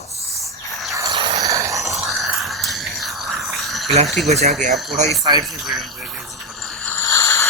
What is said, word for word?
plastic बचा के आप थोड़ा इस साइड से